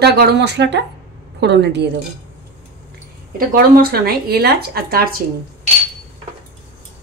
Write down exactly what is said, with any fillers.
গরম মশলাটা ফোড়নে দিয়ে দেবো। এটা গরম মশলা নয়, এলাচ আর দারচিনি।